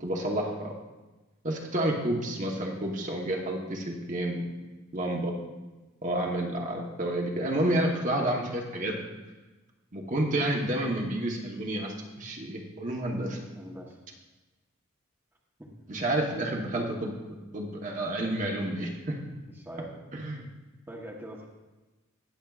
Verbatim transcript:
كنت بصلحها. بس كنت أعمل كوبس مثلا، كوبس وأقوم جاي حاطط فيه سلكين لمبة وأعمل على الدوائر كده. المهم يعني كنت بقعد أعمل شوية حاجات، وكنت يعني دايما لما بييجوا يسألوني عايز تخش إيه؟ أقول لهم هندسة. هندسة. مش عارف في الآخر دخلت طب، طب آه، علم علوم إيه. مش عارف. فجأة كده